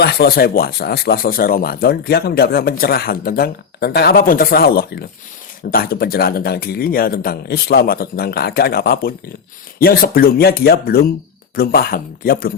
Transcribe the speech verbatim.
setelah selesai puasa, setelah selesai Ramadan, dia akan mendapatkan pencerahan tentang tentang apapun, terserah Allah gitu. Entah itu pencerahan tentang dirinya, tentang Islam atau tentang keadaan apapun gitu. Yang sebelumnya dia belum belum paham, dia belum